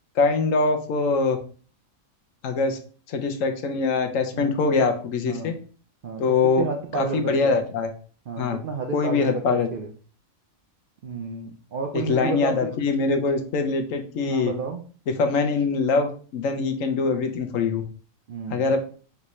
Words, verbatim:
Kind of अगर satisfaction या attachment हो गया आपको किसी से, हाँ हाँ, तो उसके हाथ पाँव काफी बढ़िया जबरदस्त है। रहता है। हाँ हाँ, कितना हद है कोई भी पागल हद पार है। करके। हम्म, और कोई एक मूवी लाइन बताओ याद फिर। आती है मेरे को इससे रिलेटेड कि हाँ बताओ। If a man in love then he can do everything for you. हम्म। अगर